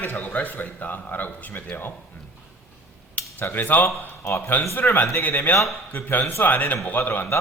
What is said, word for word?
작업을 할 수가 있다라고 보시면 돼요. 음. 자, 그래서 어, 변수를 만들게 되면 그 변수 안에는 뭐가 들어간다?